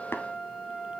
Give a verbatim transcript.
(no speech)